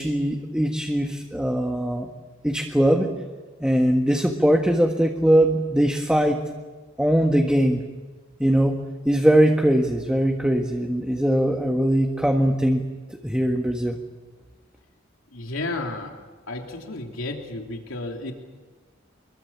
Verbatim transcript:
each uh, each club, and the supporters of the club, they fight on the game. You know, it's very crazy. It's very crazy. And it's a, a really common thing t- here in Brazil. Yeah, I totally get you because it